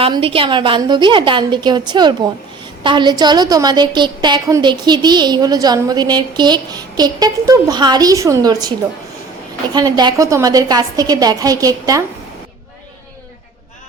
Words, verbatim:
বাম দিকে আমার বান্ধবী আর ডান দিকে হচ্ছে ওর বোন। তাহলে চলো তোমাদের কেকটা এখন দেখিয়ে দিই। এই হলো জন্মদিনের কেক। কেকটা কিন্তু ভারী সুন্দর ছিল। এখানে দেখো, তোমাদের কাছ থেকে দেখাই কেকটা।